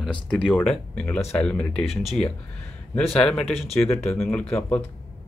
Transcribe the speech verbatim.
മനസ്ഥിതിയോടെ നിങ്ങൾ silent meditation ചെയ്യുക. എന്നിട്ട് സൈലൻറ്റ് മെഡിറ്റേഷൻ ചെയ്തിട്ട് നിങ്ങൾക്ക് അപ്പോൾ